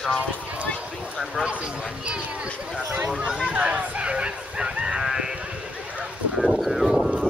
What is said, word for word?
Now, uh, I'm working at all the times, and I, I, I